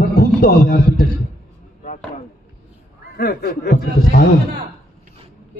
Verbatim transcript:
খুঁজতে হবে আর পিটারকে।